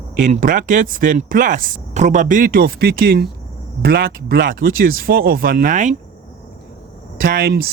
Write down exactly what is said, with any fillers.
in brackets, then plus probability of picking black black, which is four over nine times